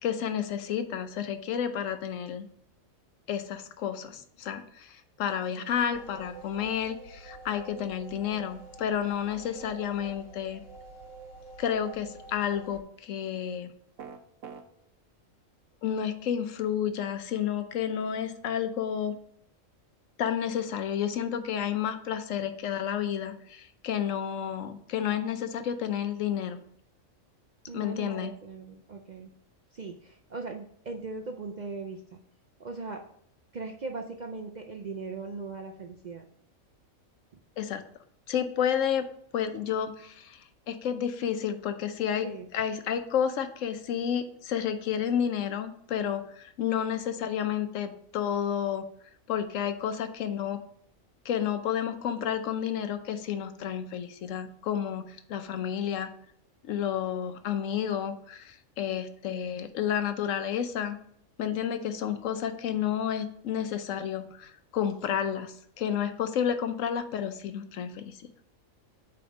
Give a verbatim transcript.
que se necesita, se requiere para tener esas cosas. O sea, para viajar, para comer, hay que tener dinero, pero no necesariamente creo que es algo que no es que influya, sino que no es algo tan necesario. Yo siento que hay más placeres que da la vida que no, que no es necesario tener dinero. ¿Me Ah, entiendes? entiendo, ok. Sí, o sea, entiendo tu punto de vista. O sea, ¿crees que básicamente el dinero no da la felicidad? Exacto. Sí puede, pues yo, es que es difícil porque sí hay, Sí, hay, hay cosas que sí se requieren dinero, pero no necesariamente todo, porque hay cosas que no, que no podemos comprar con dinero que sí nos traen felicidad, como la familia, los amigos, este, la naturaleza. ¿Me entiendes? Que son cosas que no es necesario comprarlas, que no es posible comprarlas, pero sí nos traen felicidad.